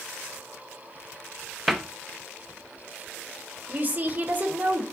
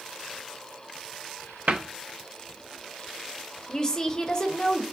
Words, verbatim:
You see, he doesn't know